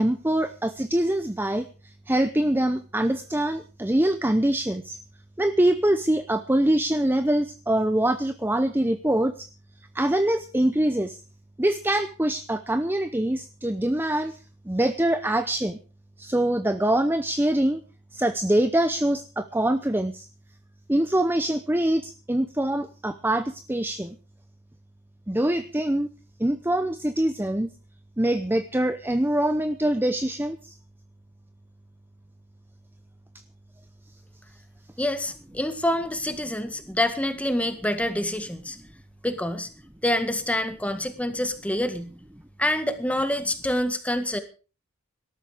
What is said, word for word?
empower uh, citizens by helping them understand real conditions. When people see a pollution levels or water quality reports, awareness increases. This can push our communities to demand better action. So the government sharing such data shows a confidence. Information creates informed uh, participation. Do you think informed citizens make better environmental decisions? Yes, informed citizens definitely make better decisions because they understand consequences clearly and knowledge turns concern